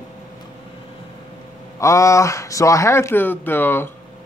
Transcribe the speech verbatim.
Uh, so I had the, the